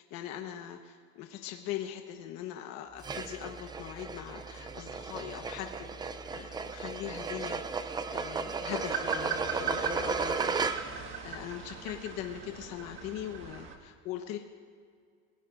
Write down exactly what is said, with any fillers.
يعني أنا ما كانتش في بالي حتّة إن أنا أ أبتدي أضبط مواعيد مع أصدقائي أو حد آآ وأخلّيها ليّا آآ هدف يعني في الحياة عمومًا. آآ أنا متشكرة جدًا إنِّك أنتِ سمعتيني و وقُلتِ لي